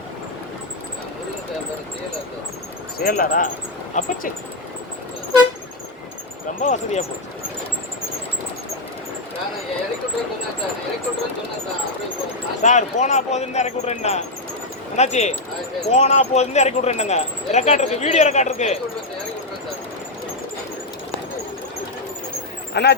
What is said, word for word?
சேலரா? அப்போ சரி, ரொம்ப வசதியாக போச்சு. சார் போனா போகுதுன்னு இறக்கி விட்றேன்னா என்னாச்சு? போனா போகுதுன்னு இறக்கி விட்றேன்னுங்க. ரெக்கார்ட் இருக்கு, வீடியோ ரெக்கார்ட் இருக்கு அண்ணா.